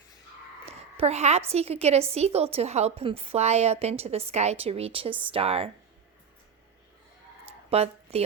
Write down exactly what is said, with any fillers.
Perhaps he could get a seagull to help him fly up into the sky to reach his star. But the